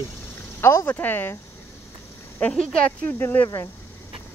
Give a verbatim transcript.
overtime, and he got you delivering